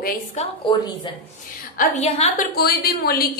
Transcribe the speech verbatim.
इसका और रीजन। अब यहाँ पर कोई भी मॉलिक्यूल